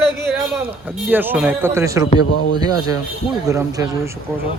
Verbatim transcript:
અગિયારસો ને એકત્રીસ રૂપિયા ભાવ થયા છે. ફૂલ ગ્રામ છે, જોઈ શકો છો.